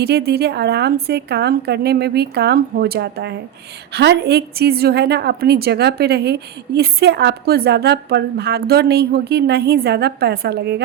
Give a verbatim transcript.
धीरे धीरे आराम से काम करने में भी काम हो जाता है। हर एक चीज़ जो है ना अपनी जगह पे रहे, इससे आपको ज़्यादा भागदौड़ नहीं होगी, ना ही ज़्यादा पैसा लगेगा।